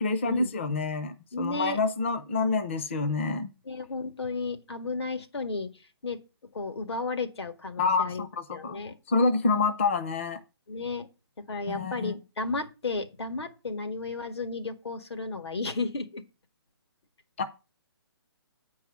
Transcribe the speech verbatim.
プレッシャーですよね。そのマイナスのな面ですよね。ね、本当に危ない人にね、こう奪われちゃう可能性ありますよね。それだけ広まったらね。ね、だからやっぱり黙って、ね、黙って何も言わずに旅行するのがいい。あ